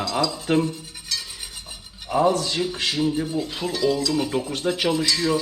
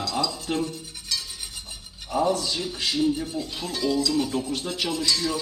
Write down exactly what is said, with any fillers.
attım. Azıcık şimdi bu full oldu mu dokuzda çalışıyor.